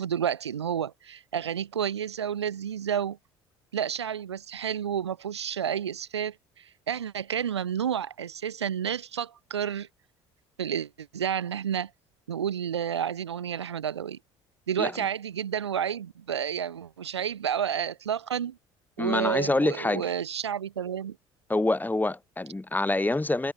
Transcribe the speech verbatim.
دلوقتي إن هو أغانيه كويسة ولذيذة و لأ شعبي بس حلو وما فيهوش أي إسفاف. إحنا كان ممنوع أساسًا نفكّر في الإذاعة إن إحنا نقول عايزين أغنية لأحمد عدوية. دلوقتي لأ. عادي جدًا وعيب يعني مش عيب أو إطلاقًا و ما أنا عايز أقول لِك حاجة. والشعبي تمام. هو هو م على أيام زمان